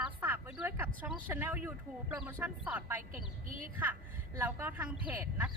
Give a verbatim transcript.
ฝากไว้ด้วยกับช่อง Channel ยูทูบ โปรโมชั่นฟอร์ด by เก่งกี้ค่ะแล้วก็ทางเพจนะคะ